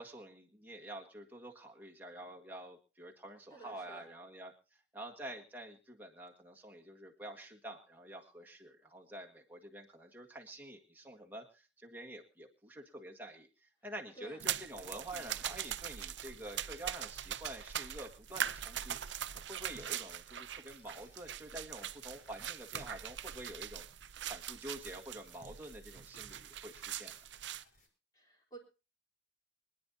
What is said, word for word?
数了，你你也要就是多多考虑一下儿，要要比如投其所是的好呀，是的。然后要然后在在日本呢，可能送礼就是不要适当，然后要合适，然后在美国这边可能就是看心意，你送什么，其实别人也也不是特别在意。哎，那你觉得对。就是这种文化上的差异，对你这个社交上的习惯是一个不断的冲击，会不会有一种就是特别矛盾，就是在这种不同环境的变化中，会不会有一种反复纠结或者矛盾的这种心理会出现呢？我